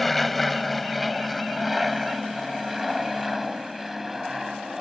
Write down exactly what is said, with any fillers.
(no speech)